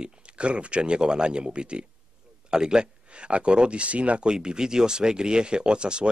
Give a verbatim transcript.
krv će njegova na njemu biti. Ali gle, ako rodi sina koji bi vidio sve grijehe oca svoje